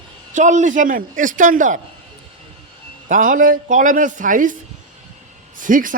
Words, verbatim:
চল্লিশ M M standard, তাহলে কলমের সাইজ সিক্স